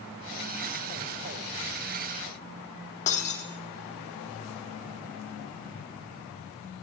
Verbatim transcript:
(no speech)